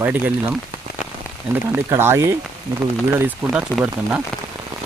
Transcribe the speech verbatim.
బయటికి వెళ్ళినాం, ఎందుకంటే ఇక్కడ ఆగి మీకు వీడియో తీసుకుంటా చూపెడుతున్నా.